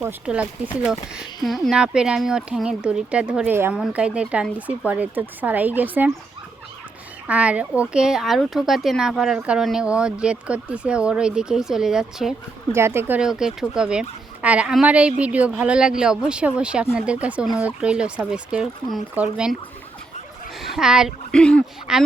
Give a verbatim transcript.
কষ্ট লাগতেছিল, না পেরে আমি ওর ঠ্যাঙের দড়িটা ধরে এমন কায়দায় টান দিছি, পরে তো সারাই গেছে। আর ওকে আরও ঠুকাতে না পারার কারণে ও জেদ করতেছে, ওর ওই দিকেই চলে যাচ্ছে যাতে করে ওকে ঠুকাবে। আর আমার এই ভিডিও ভালো লাগলে অবশ্যই অবশ্যই আপনাদের কাছে অনুরোধ রইল সাবস্ক্রাইব করবেন। আর আমি